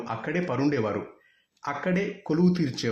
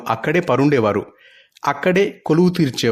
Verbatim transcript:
అక్కడే పరుండేవారు, అక్కడే కొలువు తీర్చేవారు.